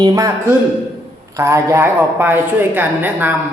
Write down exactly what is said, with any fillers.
มีมากขึ้นขยายออกไปช่วยกันแนะนำ